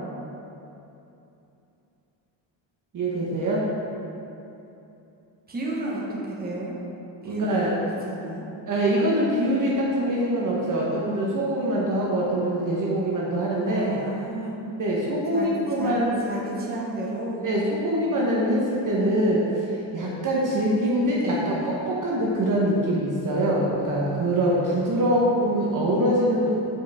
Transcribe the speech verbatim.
이해되세요? 비율은 어떻게 돼요? 비율이 그러니까 어떻잖아요? 아, 이거는 비율이 딱 정해진 건 없어요. 어떤 분들은 소고기만 더 하고 어떤 분들은 돼지고기만 더 하는데 아. 네, 자기 자 소고기로만 자기 취향대로? 네, 소고기만을 했을 때는 약간 질긴 듯 약간 뻑뻑한 듯 그런 느낌이 있어요. 그러니까 그런 부드럽고 어우러지는